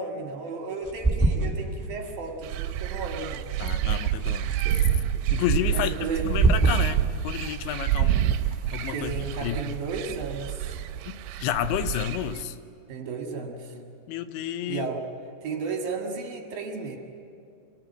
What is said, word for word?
Não, eu, eu, tenho que, eu tenho que ver a foto, eu não olho. Não, não tem problema. Inclusive, faz, não vem pra cá, né? Quando a gente vai marcar um, alguma coisa? Tem dois anos. Já há dois anos? Tem dois anos. Meu Deus. E, ó, tem dois anos e três meses.